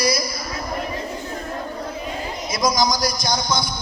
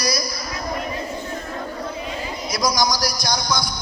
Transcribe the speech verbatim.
এবং আমাদের চারপাশ